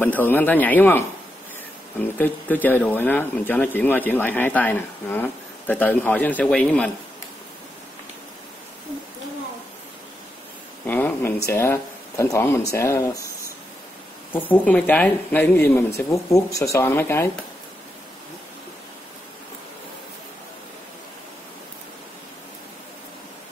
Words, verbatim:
bình thường nó nhảy đúng không, mình cứ cứ chơi đùa nó, mình cho nó chuyển qua chuyển lại hai tay nè, đó, từ từ hồi nó sẽ quen với mình. Đó, mình sẽ thỉnh thoảng mình sẽ vuốt vuốt mấy cái, nó đứng im mà mình sẽ vuốt vuốt so so nó mấy cái.